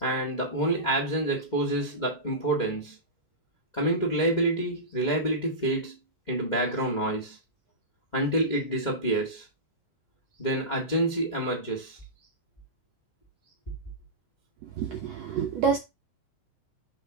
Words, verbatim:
and the only absence exposes the importance. Coming to reliability, reliability fades into background noise until it disappears. Then urgency emerges. Does